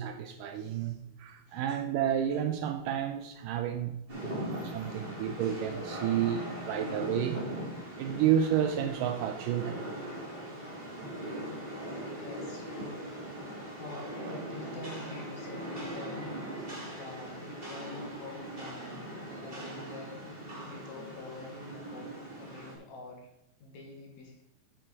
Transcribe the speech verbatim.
satisfying, and uh, even sometimes having uh, something people can see right away, it gives a sense of achievement. Yes, uh, technology simply makes the people work from anywhere without uh, worrying about rent or daily bills.